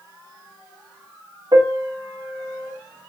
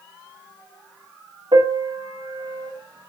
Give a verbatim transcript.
(no speech)